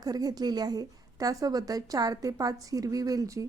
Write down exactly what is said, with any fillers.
साखर घेतलेली आहे, त्यासोबतच चार ते पाच हिरवी वेलची,